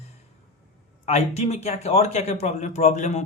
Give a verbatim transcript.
IT में क्या क्या और क्या क्या प्रॉब्लम प्रॉब्लम